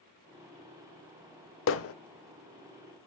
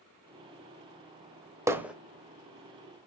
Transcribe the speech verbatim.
(no speech)